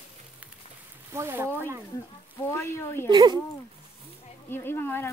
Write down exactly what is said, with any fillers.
Pollo, pollo, pollo y arroz. Iban a ver